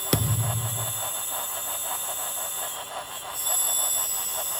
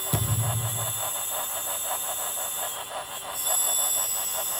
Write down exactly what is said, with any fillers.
(no speech)